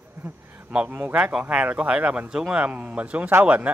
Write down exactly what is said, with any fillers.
Một mua khác, còn hai là có thể là mình xuống mình xuống sáu bình á